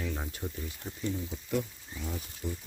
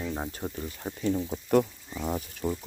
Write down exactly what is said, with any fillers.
난초들이 살피는 것도 아주 좋을 것 같아요.